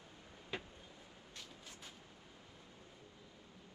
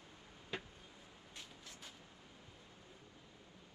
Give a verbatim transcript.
(no speech)